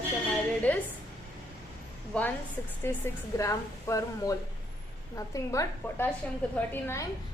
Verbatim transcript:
Formaldehyde is one hundred sixty-six gram per mole. Nothing but potassium thirty-nine,